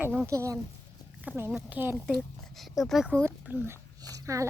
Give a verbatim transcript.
น้องแคนกับแม่น้องแคนตึกเออไปคุดหาเล